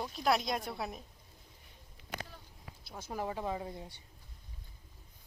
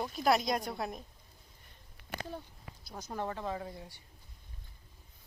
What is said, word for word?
ও কি দাঁড়িয়ে আছে ওখানে? চলো চশমা লাগাটা বারোটা বেজে গেছে।